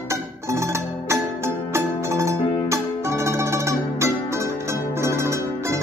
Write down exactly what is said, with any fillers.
(no speech)